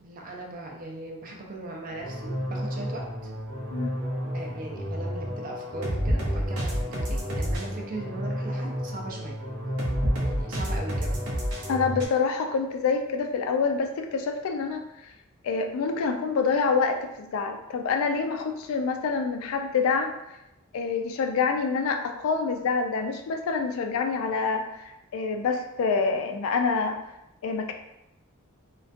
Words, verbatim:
لأ أنا ب يعني باحب أكون مع مع نفسي، باخد شوية وقت آآ يعني بانمّي كده أفكاري وكده وبعد كده خطتي، إنما فكرة إن أنا أروح لحد صعبة شوية، يعني صعبة أوي كمان. أنا بصراحة كنت زيِّك كده في الأول، بس اكتشفت إن أنا آآ ممكن أكون باضيّع وقت في الزعل، طَب أنا ليه ما آخُدش مثلًا من حد دعم آآ يشجّعني إن أنا أقاوم الزعل ده، مش مثلًا يشجّعني على آآ بس آه، إن أنا آآ ما ك